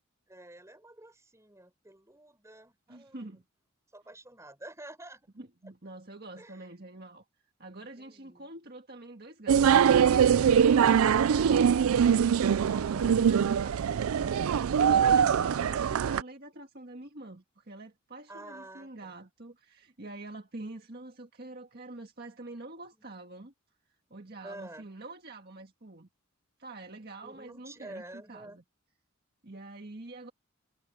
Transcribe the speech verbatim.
É, ela é uma gracinha, peluda. Ai, sou apaixonada. Nossa, eu gosto também de animal. Agora a gente Uhum. encontrou também dois This gatos. fun dance was created by Natalie Shemansky and Lucy Trimble. Please enjoy. A lei da atração da minha irmã, porque ela é apaixonadíssima Ah, em tá. gato. E aí ela pensa, nossa, eu quero, eu quero. Meus pais também não gostavam. Odiavam, assim, Ah, não odiavam, mas tipo, tá, é legal, mas não não quero aqui em tinha. casa. E aí agora